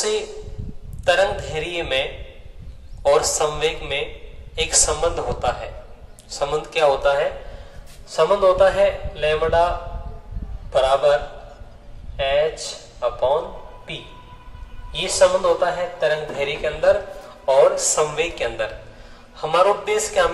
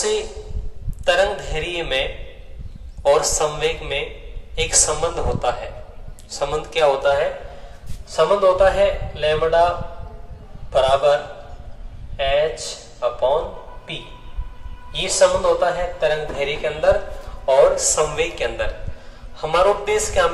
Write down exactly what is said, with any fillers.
तरंग धैर्य में और संवेग में एक संबंध होता है। संबंध क्या होता है? संबंध होता है लैम्बडा बराबर एच अपॉन पी। ये संबंध होता है तरंग धैर्य के अंदर और संवेग के अंदर। हमारा उद्देश्य क्या